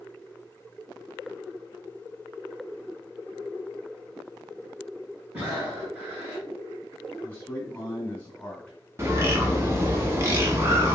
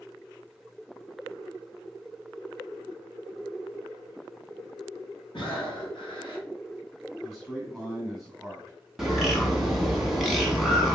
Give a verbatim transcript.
A straight line is arc.